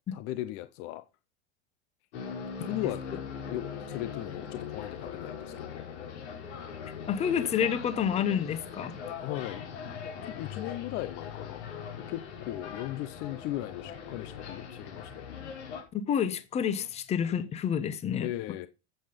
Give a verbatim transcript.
食べれるやつは、フグはよく釣れてるので、ちょっと怖いんで食べないんですけど。あ、フグ釣れることもあるんですか？はい。いちねんぐらい前かな。結構よんじゅっセンチぐらいのしっかりしたフグ釣りましたよ。すごいしっかりしてるフフグですね。ええ